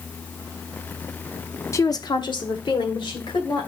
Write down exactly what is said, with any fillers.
She was conscious of a feeling, but she could not